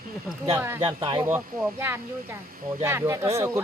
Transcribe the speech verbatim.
ย่านย่านตายบ่ย่านอยู่จ้ะโอ้ย่านอยู่เออ